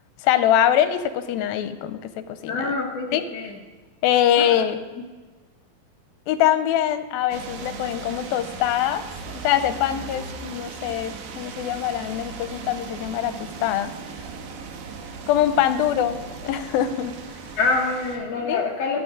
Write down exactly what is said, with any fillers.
O sea, lo abren y se cocina ahí, como que se cocina, Ah, ok, ok. ¿sí? Ah, Eh, y también a veces le ponen como tostadas, o sea, ese pan que es, no sé cómo se llamará, en México sí también se llamará tostada, como un pan duro, ah, no, ¿sí? acá lo